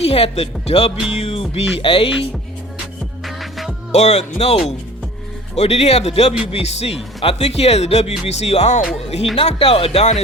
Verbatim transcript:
he had the W B A, or no, or did he have the W B C? I think he had the W B C. I don't, he knocked out Adonis